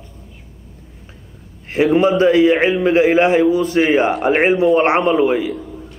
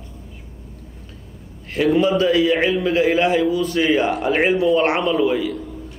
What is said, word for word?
حكمة إيا علمك إلهي ووسيا العلم والعمل وي